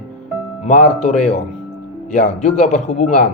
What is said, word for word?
Martureo yang juga berhubungan